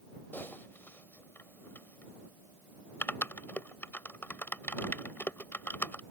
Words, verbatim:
(no speech)